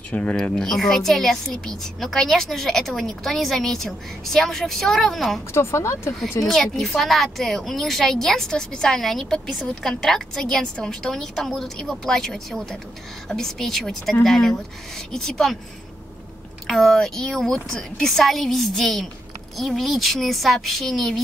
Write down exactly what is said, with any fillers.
Очень вредные. Их Обалдеть. хотели ослепить. Но, конечно же, этого никто не заметил. Всем же все равно. Кто, фанаты хотели Нет, ослепить? не фанаты. У них же агентство специальное. Они подписывают контракт с агентством, что у них там будут и выплачивать все вот это, вот, обеспечивать и так угу. далее. Вот. И типа, э, и вот писали везде им. И в личные сообщения везде.